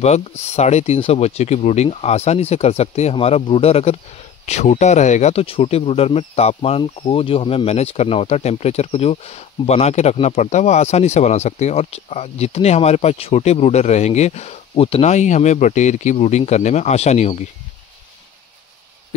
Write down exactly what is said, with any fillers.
लगभग साढ़े तीन सौ बच्चों की ब्रूडिंग आसानी से कर सकते हैं। हमारा ब्रूडर अगर छोटा रहेगा तो छोटे ब्रूडर में तापमान को जो हमें मैनेज करना होता है, टेम्परेचर को जो बना के रखना पड़ता है, वो आसानी से बना सकते हैं। और जितने हमारे पास छोटे ब्रूडर रहेंगे उतना ही हमें बटेर की ब्रूडिंग करने में आसानी होगी।